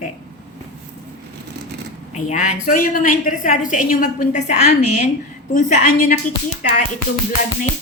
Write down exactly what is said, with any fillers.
Ayan. So, yung mga interesado sa inyong magpunta sa amin, kung saan nyo nakikita itong vlog na ito,